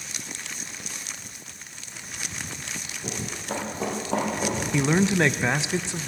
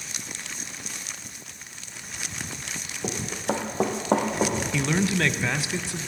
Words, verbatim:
He learned to make baskets of